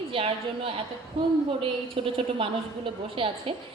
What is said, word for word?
যার জন্য এতক্ষণ ধরে এই ছোট ছোট মানুষগুলো বসে আছে